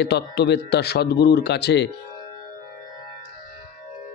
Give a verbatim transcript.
তত্ত্ববেত্তা সদ্গুরুর কাছে